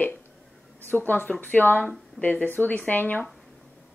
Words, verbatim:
su construcción, desde su diseño,